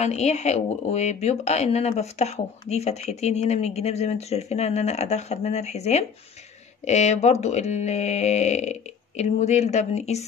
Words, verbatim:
عن ايه، وبيبقى ان انا بفتحه دي فتحتين هنا من الجناب زي ما انتوا شايفينها ان انا ادخل منها الحزام. آه برضو الموديل ده بنقيس